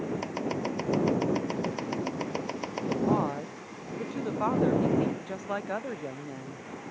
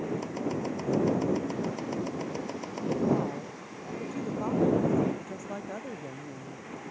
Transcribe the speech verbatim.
Odd, but to the father he seemed just like other young men.